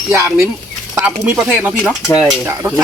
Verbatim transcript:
อย่างนี้ตามภูมิประเทศนะพี่เนาะใช่